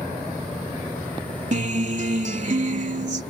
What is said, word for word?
is